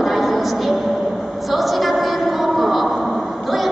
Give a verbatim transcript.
代表して創志学園高校野山